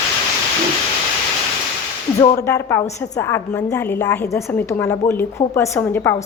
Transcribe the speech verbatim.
जोरदार पावसाचं आगमन झालेलं आहे. जसं मी तुम्हाला बोलली, खूप असं म्हणजे पाऊस